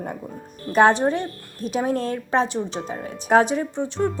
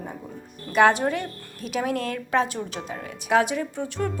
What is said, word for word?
গুণ। গাজরে ভিটামিন এর প্রাচুর্যতা রয়েছে। গাজরে প্রচুর